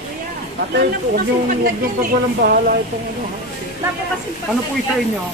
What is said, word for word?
Ate, huwag yung, huwag yung pag walang bahala itong ano ha. Ano po isa inyo?